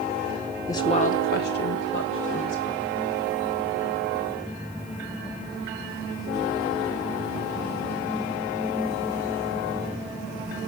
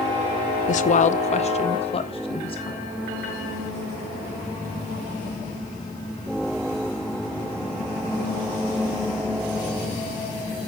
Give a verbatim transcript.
This wild question clutched in his heart.